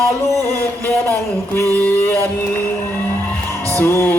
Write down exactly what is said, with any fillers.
ลูกเมียนั่งเกวียนสู่